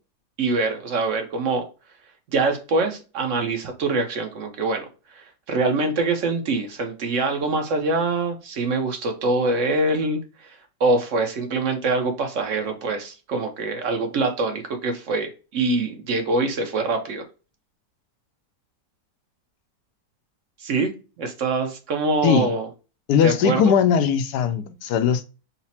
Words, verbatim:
y ver, o sea, ver cómo ya después analiza tu reacción, como que, bueno, ¿realmente qué sentí? ¿Sentí algo más allá? ¿Sí me gustó todo de él? ¿O fue simplemente algo pasajero, pues, como que algo platónico que fue y llegó y se fue rápido? ¿Sí? ¿Estás Sí, como lo de estoy como acuerdo? analizando, o sea, lo